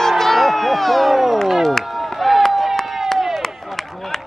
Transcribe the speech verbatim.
Oh, oh, oh.